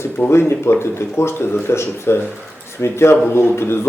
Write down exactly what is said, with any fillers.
Повинні платити кошти за те, щоб це сміття було утилізовано.